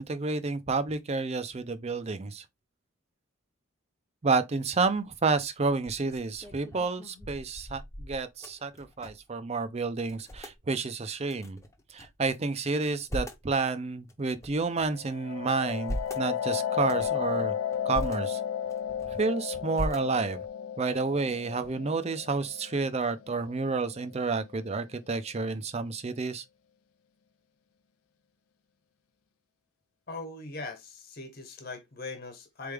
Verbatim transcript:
integrating public areas with the buildings. But in some fast growing cities, people's space sa- gets sacrificed for more buildings, which is a shame. I think cities that plan with humans in mind, not just cars or commerce, feels more alive. By the way, have you noticed how street art or murals interact with architecture in some cities? Oh, yes, cities like Buenos Aires